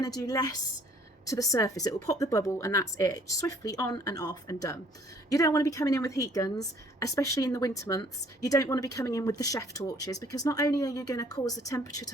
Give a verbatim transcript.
going to do less to the surface. It will pop the bubble and that's it. Swiftly on and off and done. You don't want to be coming in with heat guns, especially in the winter months. You don't want to be coming in with the chef torches, because not only are you going to cause the temperature to